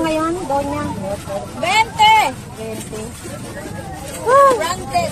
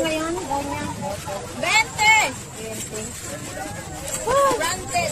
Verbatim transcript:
Ngayon, ganyan. twenty. twenty.